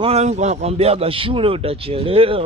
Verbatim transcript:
Wala niko nakwambiaga shule utachelewa.